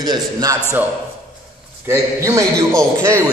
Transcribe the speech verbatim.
this, not so. Okay? You may do okay with